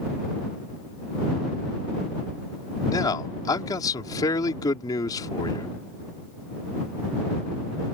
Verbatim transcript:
Now, I've got some fairly good news for you.